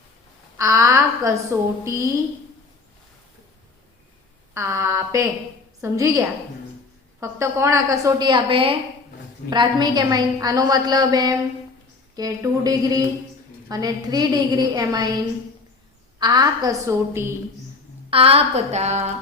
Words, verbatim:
આ કસોટી આપે. સમજી ગયા? ફક્ત કોણ આ કસોટી આપે? પ્રાથમિક એમાઇન. આનો મતલબ એમ કે ટુ ડિગ્રી અને થ્રી ડિગ્રી એમાઇન આ કસોટી આપતા